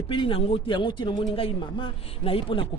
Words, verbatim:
peli na ngote yango te na moni ngai mama na yipo na ko